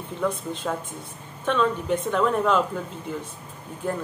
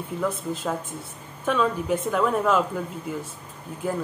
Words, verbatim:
If you love spiritual tips, turn on the bell so that whenever I upload videos, you get